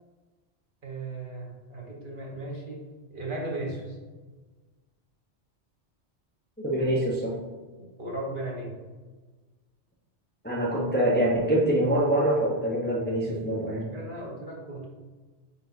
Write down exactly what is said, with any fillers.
انا جبت الم- ماشي. اللاعب ده فينيسيوس. فينيسيوس صح. وربنا ليه. انا كنت يعني جبت نيمار بره، فكنت اجيب لك فينيسيوس بره يعني. المشكله ان انا قلت لك كورتوا.